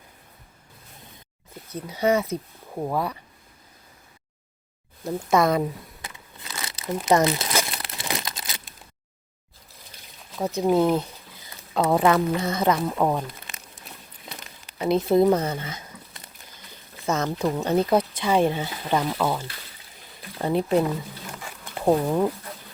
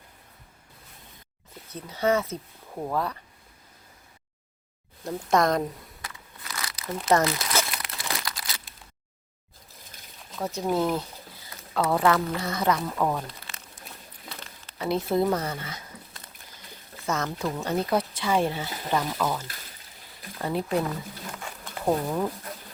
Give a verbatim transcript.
สิบชิ้นห้าสิบหัวน้ำตาลน้ำตาลก็จะมีอ๋อรำนะคะรำอ่อนอันนี้ซื้อมานะสามถุงอันนี้ก็ใช่นะรำอ่อนอันนี้เป็นผง